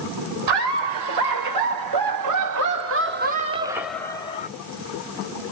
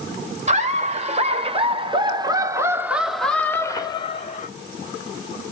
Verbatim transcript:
(no speech)